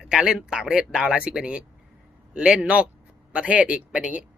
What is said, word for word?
การเล่นต่างประเทศดาวไลซิกเป็นอย่างนี้เล่นนอกประเทศอีกเป็นอย่างนี้